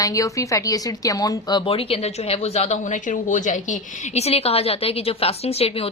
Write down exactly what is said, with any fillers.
आएंगे और free fatty acid की अमाउंट बॉडी के अंदर जो है वो ज्यादा होना शुरू हो जाएगी। इसलिए कहा जाता है कि जब फास्टिंग स्टेट में